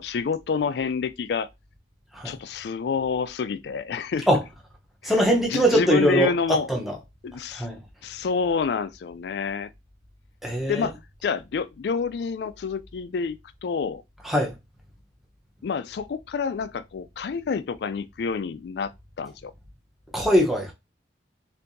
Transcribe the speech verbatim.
仕事の遍歴がちょっとすごすぎて、はい、あ、その遍歴もちょっといろいろあったんだ。はい、そうなんですよね。えー、でまあじゃあ料理の続きでいくと、はい、まあそこからなんかこう海外とかに行くようになったんですよ。海外。